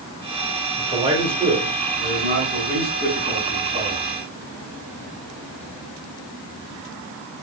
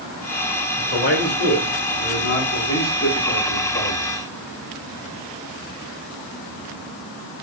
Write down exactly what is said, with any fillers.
The light is good. There is not the least difficulty in following.